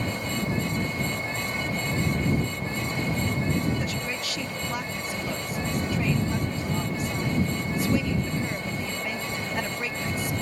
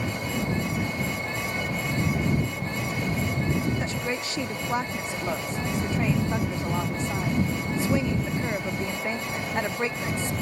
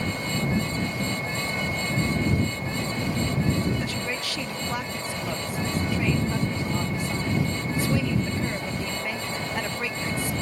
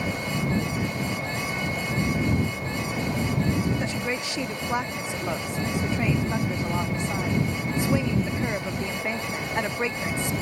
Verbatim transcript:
Such a great sheet of blackness floats as the train thunders along the side, swinging the curve of the embankment at a breakneck speed.